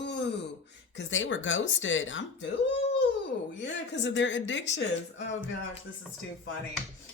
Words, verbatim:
Ooh, because they were ghosted. I'm, ooh, yeah, because of their addictions. Oh gosh, this is too funny.